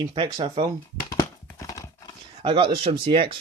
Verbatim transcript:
Pixar film. I got this from C X